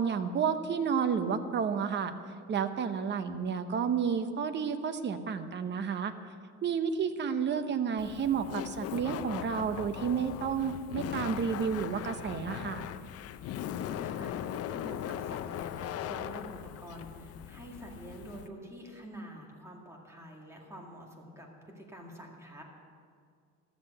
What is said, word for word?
อย่างพวกที่นอนหรือว่ากรงอะค่ะแล้วแต่ละแหล่งเนี่ยก็มีข้อดีข้อเสียต่างกันนะคะมีวิธีการเลือกยังไงให้เหมาะกับสัตว์เลี้ยงของเราโดยที่ไม่ต้องไม่ตามรีวิวหรือว่ากระแสอะค่ะกรให้สัตว์เลี้ยงโดยดูที่ขนาดความปลอดภัยและความเหมาะสมกับพฤติกรรมสัตว์ครับ